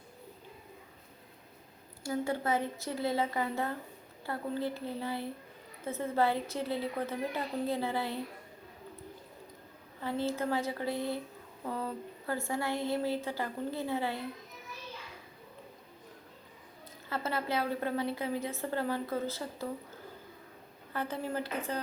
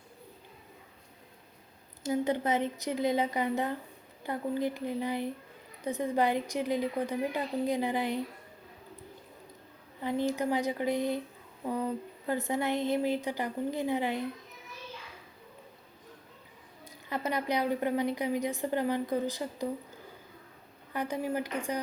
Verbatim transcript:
नंतर बारीक चिरलेला कांदा टाकून घेतलेला आहे. तसेच बारीक चिरलेली कोथिंबीर टाकून घेणार आहे. आणि इथं माझ्याकडे हे फरसाण आहे, हे मी इथं टाकून घेणार आहे. आपण आपल्या आवडीप्रमाणे कमी जास्त प्रमाण करू शकतो. आता मी मटकीचा